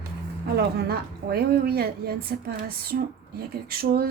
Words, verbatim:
Alors, on a... Oui, oui, oui, il y a, il y a une séparation. Il y a quelque chose.